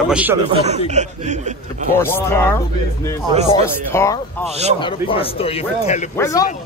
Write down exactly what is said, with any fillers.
I'm a shut up. The poor star. The poor star. Shut up, poor star. You can tell the